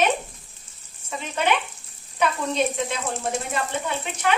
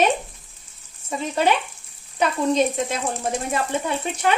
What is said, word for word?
सगळीकडे टाकून घ्यायचं त्या होलमध्ये, म्हणजे आपलं थालीपीठ छान